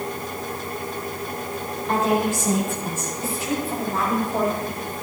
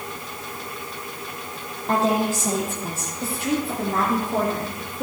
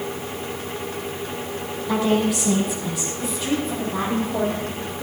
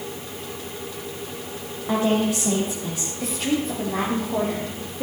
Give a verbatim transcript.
I dare say it's best. The streets of the Latin Quarter.